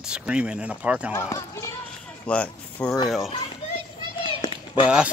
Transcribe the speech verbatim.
screaming in a parking lot. Like, for real. But I